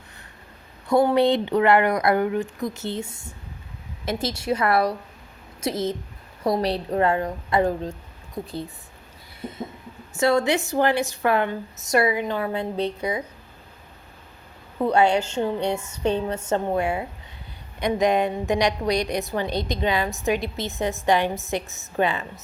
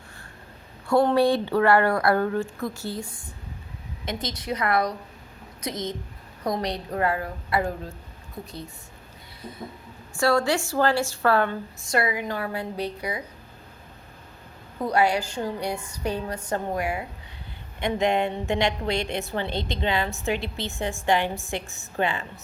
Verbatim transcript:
homemade uraro arrowroot cookies and teach you how to eat homemade uraro arrowroot cookies. So this one is from Sir Norman Baker, who I assume is famous somewhere. And then the net weight is one hundred eighty grams, thirty pieces times six grams.